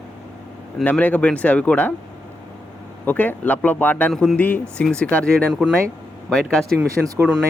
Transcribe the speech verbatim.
నెమలేక bends అవి కూడా. Okay, లప్లప్ ఆడడానికి ఉంది, సింగ్ షికార్ చేయడానికి ఉన్నాయి, వైట్ కాస్టింగ్ మిషన్స్ కూడా ఉన్నాయి.